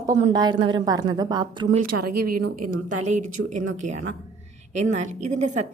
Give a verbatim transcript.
ഒപ്പം ഉണ്ടായിരുന്നവരും പറഞ്ഞത് ബാത്റൂമിൽ ചറുകി വീണു എന്നും തലയിടിച്ചു എന്നൊക്കെയാണ്. എന്നാൽ ഇതിൻ്റെ സത്യം